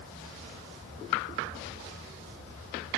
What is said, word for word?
(no speech)